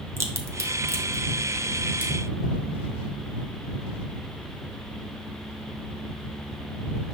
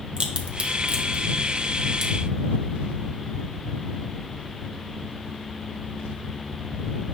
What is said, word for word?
(no speech)